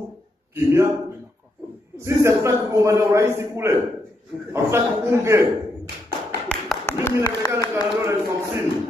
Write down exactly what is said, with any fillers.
kimya. Sisi hatutaki kugombania urais kule. Hatutaki bunge. Mimi natakana kanalo la hamsini.